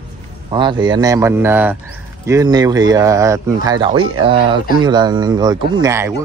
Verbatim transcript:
Đó, thì anh em mình uh, với Niêu thì uh, thay đổi uh, cũng như là người cúng ngày của